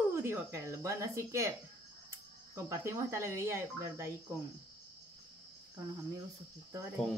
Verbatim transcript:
Uh, dijo aquel. Bueno, así que compartimos esta alegría, ¿verdad? Y con, con los amigos suscriptores. Con